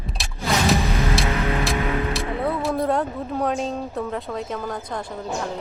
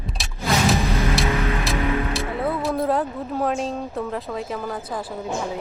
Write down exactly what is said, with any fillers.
Hello বন্ধুরা, good morning. তোমরা সবাই কেমন আছো? আশা করি ভালোই